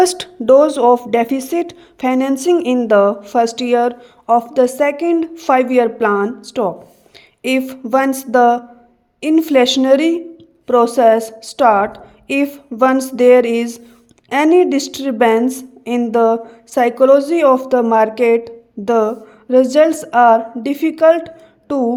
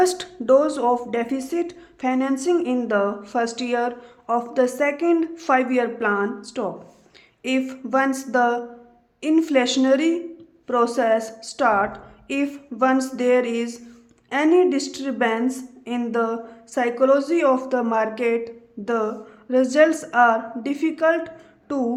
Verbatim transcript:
first dose of deficit financing in the first year of the second five-year plan stop. If once the inflationary process start, if once there is any disturbance in the psychology of the market, the results are difficult to